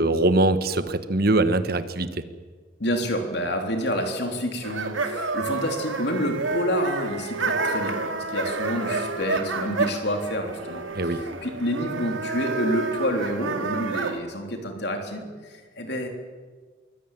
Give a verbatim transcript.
roman qui se prête mieux à l'interactivité? Bien sûr, bah, à vrai dire, la science-fiction, le fantastique ou même le polar, hein, il s'y prête très bien. Parce qu'il y a souvent du suspense ou même des choix à faire, justement. Eh oui. Puis les livres dont tu es le, toi le héros, ou même les enquêtes interactives, eh ben,